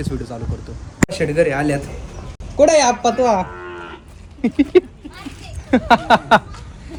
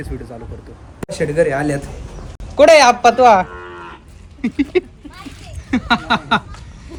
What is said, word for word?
Video चालू करतो. शेटघरी आल्यात. कुठे आहे आप्पा तू?